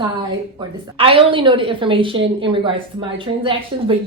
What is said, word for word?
side or this side. I only know the information in regards to my transactions, but